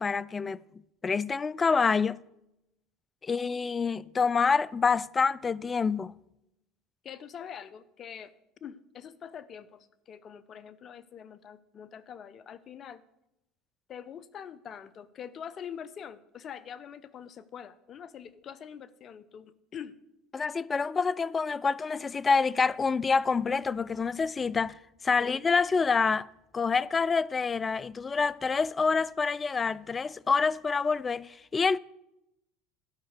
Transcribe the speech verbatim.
para que me presten un caballo y tomar bastante tiempo. Que tú sabes algo, que esos pasatiempos, que como por ejemplo este de montar, montar caballo, al final te gustan tanto que tú haces la inversión. O sea, ya obviamente cuando se pueda, uno hace, tú haces la inversión, tú... O sea, sí, pero es un pasatiempo en el cual tú necesitas dedicar un día completo porque tú necesitas salir de la ciudad, coger carretera y tú duras tres horas para llegar, tres horas para volver y el